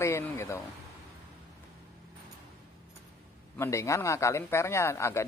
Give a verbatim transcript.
gitu. Mendingan ngakalin pernya agak